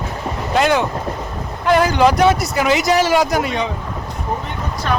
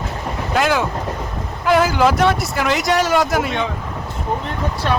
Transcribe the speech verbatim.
তাই তো? আরে ভাই লজ্জা পাচ্ছিস কেন? এই চ্যানেলে লজ্জা নেই হবে। সৌভিক হচ্ছে